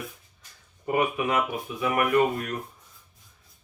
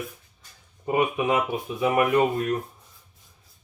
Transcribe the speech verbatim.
Просто-напросто замальовую